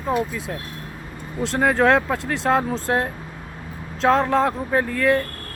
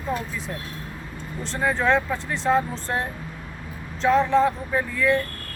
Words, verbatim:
का ऑफिस है, उसने जो है पिछली साल मुझसे चार लाख रुपए लिए